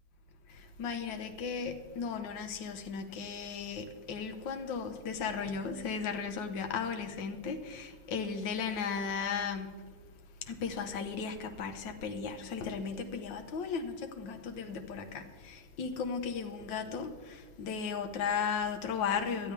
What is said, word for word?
Imagínate que no, no nació, sino que él cuando desarrolló, se desarrolló, se volvió adolescente, él de la nada empezó a salir y a escaparse, a pelear. O sea, literalmente peleaba todas las noches con gatos de, de por acá. Y como que llegó un gato de, otra, de otro barrio,